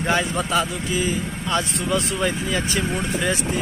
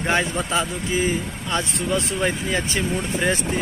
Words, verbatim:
Guys बता दूं कि आज सुबह सुबह इतनी अच्छी मूड फ्रेश थी।